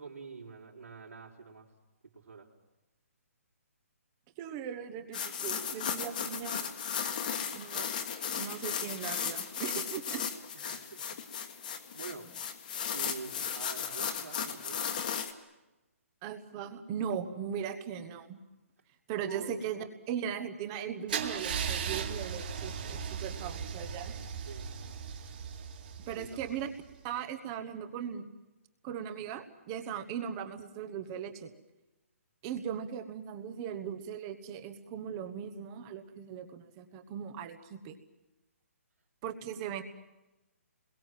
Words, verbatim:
comí una, una granada así nomás, tipo Sora. No sé quién la verdad. Bueno, Alfa, no, mira que no. Pero yo sé que ella, ella en Argentina es súper famosa allá. Pero es que, mira, que estaba, estaba hablando con, con una amiga ya estaba, y nombramos esto del dulce de leche. Y yo me quedé pensando si el dulce de leche es como lo mismo a lo que se le conoce acá como arequipe. Porque se ven